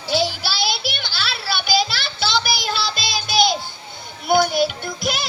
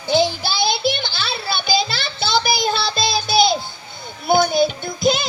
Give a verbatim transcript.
এই গায়ে ডিম আর রবে না, তবেই হবে বেশ। মনের দুঃখে